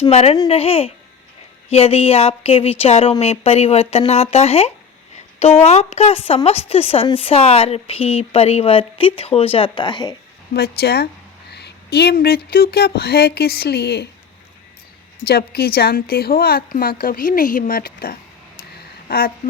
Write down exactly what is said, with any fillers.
स्मरण रहे, यदि आपके विचारों में परिवर्तन आता है तो आपका समस्त संसार भी परिवर्तित हो जाता है। बच्चा, ये मृत्यु का भय किस लिए, जबकि जानते हो आत्मा कभी नहीं मरता। आत्मा